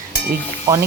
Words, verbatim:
অনেক